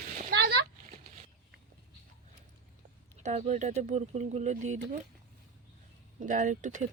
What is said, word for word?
তারপর এটাতে বরকুলগুলো দিয়ে দেবো, আর একটু